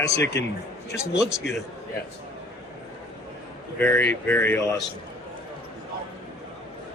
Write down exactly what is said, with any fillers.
Classic and just looks good. Yes. Very, very awesome.